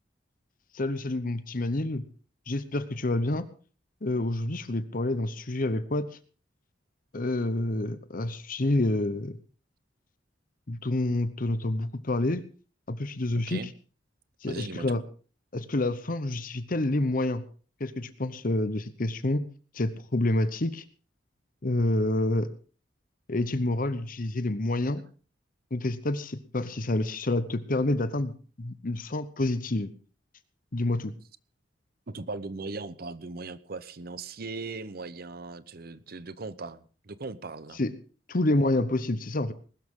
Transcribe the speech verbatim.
Salut, salut mon petit Manil, j'espère que tu vas bien. Euh, aujourd'hui, je voulais te parler d'un sujet avec Watt, euh, un sujet euh, dont on entend beaucoup parler, un peu Ok, philosophique. C'est vas-y, est-ce que dis-moi tout. la, est-ce que la fin justifie-t-elle les moyens? Qu'est-ce que tu penses euh, de cette question, de cette problématique? Euh, est-il moral d'utiliser les moyens contestables si, c'est pas, si, ça, si cela te permet d'atteindre une fin positive? Dis-moi tout. Quand on parle de moyens, on parle de moyens quoi? Financiers, moyens de, de, de quoi on parle? De quoi on parle là? C'est tous les moyens possibles, c'est ça en fait.